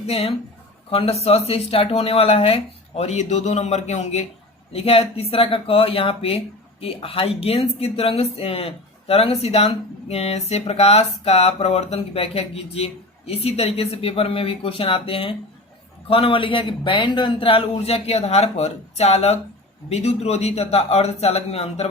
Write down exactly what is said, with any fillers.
खंड स से स्टार्ट होने वाला है और ये दो दो नंबर के होंगे। लिखा है तीसरा का क यहाँ पे कि हाइगेंस की तरंग तरंग सिद्धांत से प्रकाश का प्रवर्तन की व्याख्या कीजिए। इसी तरीके से पेपर में भी क्वेश्चन आते हैं। ख नंबर लिखा है कि बैंड अंतराल ऊर्जा के आधार पर चालक, विद्युत रोधी तथा अर्धचालक में अंतर